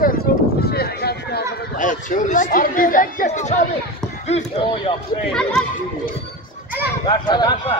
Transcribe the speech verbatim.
Evet, şöyle istiyorum. Düz. O yaptı. Kaçma, kaçma.